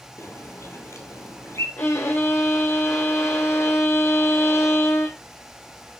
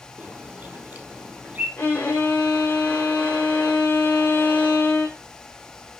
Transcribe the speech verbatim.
(no speech)